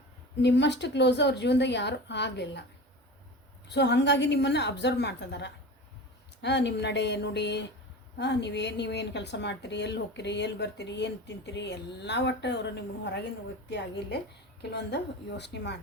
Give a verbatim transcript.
ನಿಮ್ಮಷ್ಟು close ಅವ್ರ ಜೀವನದಾಗ ಯಾರೂ ಆಗಲಿಲ್ಲ. ಸೊ ಹಾಗಾಗಿ ನಿಮ್ಮನ್ನು ಅಬ್ಸರ್ವ್ ಮಾಡ್ತಿದ್ದಾರೆ. ನಿಮ್ಮ ನಡೆ ನುಡಿ, ನೀವೇನು ನೀವೇನು ಕೆಲಸ ಮಾಡ್ತೀರಿ, ಎಲ್ಲಿ ಹೋಗ್ತೀರಿ, ಎಲ್ಲಿ ಬರ್ತೀರಿ, ಏನು ತಿಂತೀರಿ, ಎಲ್ಲ ಒಟ್ಟು ಅವರು ನಿಮ್ಮ ಹೊರಗಿನ ವ್ಯಕ್ತಿ ಆಗಿಲ್ಲೇ ಕೆಲವೊಂದು ಯೋಚನೆ ಮಾಡಿ